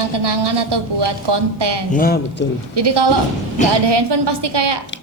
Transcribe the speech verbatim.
kenangan atau buat konten. Nah betul. Jadi kalau nggak ada handphone pasti kayak